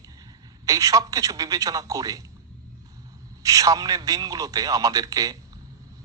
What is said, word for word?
এই সব কিছু বিবেচনা করে সামনের দিনগুলোতে আমাদেরকে